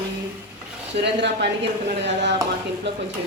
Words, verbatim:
సురేంద్ర పనికి వెళ్తున్నాడు కదా, మాకు ఇంట్లో కొంచెం